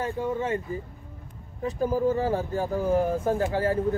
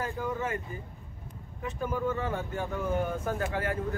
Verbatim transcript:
राहील ते कस्टमरवर राहणार ते आता संध्याकाळी आणि उद्या